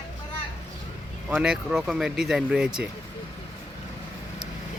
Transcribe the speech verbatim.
অনেক রকমের ডিজাইন রয়েছে।